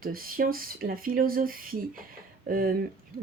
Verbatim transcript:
science, la philosophie, euh,